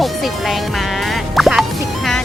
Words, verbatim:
หกสิบแรงม้าคัสสิบห้า